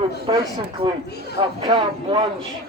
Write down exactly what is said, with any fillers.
It's basically a carte blanche